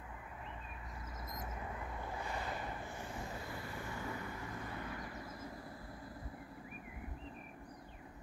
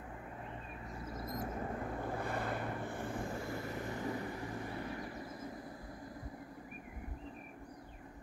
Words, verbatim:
(no speech)